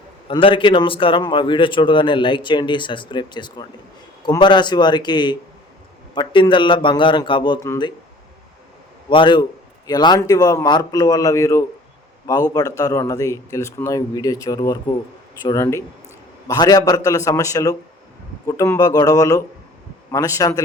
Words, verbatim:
అందరికీ నమస్కారం. మా వీడియో చూడగానే లైక్ చేయండి, సబ్స్క్రైబ్ చేసుకోండి. కుంభరాశి వారికి పట్టిందల్లా బంగారం కాబోతుంది. వారు ఎలాంటి మార్పుల వల్ల వీరు బాగుపడతారు అన్నది తెలుసుకుందాం. ఈ వీడియో చివరి వరకు చూడండి. భార్యాభర్తల సమస్యలు, కుటుంబ గొడవలు, మనశ్శాంతి